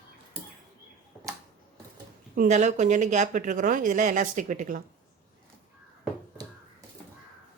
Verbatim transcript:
இந்த அளவு கொஞ்சோண்டு கேப் விட்டுருக்குறோம். இதில் எலாஸ்டிக் விட்டுக்கலாம்.